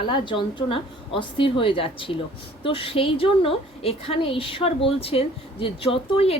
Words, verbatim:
জ্বালা যন্ত্রণা অস্থির হয়ে যাচ্ছিল। তো সেই জন্য এখানে ঈশ্বর বলছেন যে যতই